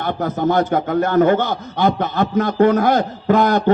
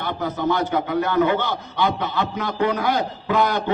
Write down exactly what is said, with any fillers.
आपका समाज का कल्याण होगा। आपका अपना कौन है, पराया कौन